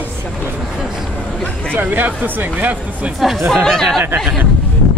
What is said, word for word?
Sorry, we have to sing. We have to sing.